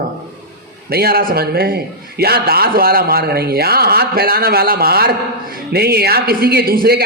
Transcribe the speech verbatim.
नहीं आ रहा समझ में? यहाँ दास वाला मार्ग नहीं है, यहाँ हाथ फैलाने वाला मार्ग नहीं है, यहाँ किसी के दूसरे का